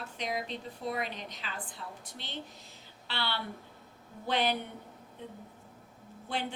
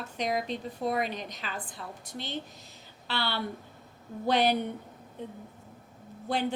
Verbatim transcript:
therapy before, and it has helped me. Um, when when the